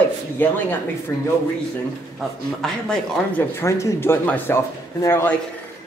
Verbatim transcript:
like yelling at me for no reason. Uh, I had my arms up trying to enjoy myself, and they're like,